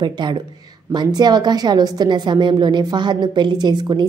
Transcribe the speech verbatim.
పెట్టాడు. మంచి అవకాశాలు వస్తున్న సమయంలోనే ఫహద్ను పెళ్లి చేసుకుని